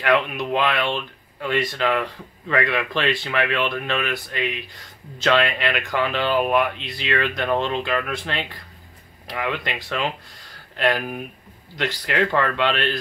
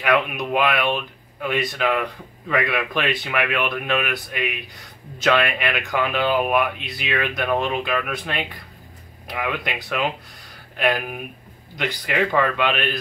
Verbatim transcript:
out in the wild, at least in a regular place, you might be able to notice a giant anaconda a lot easier than a little garter snake. I would think so. And the scary part about it is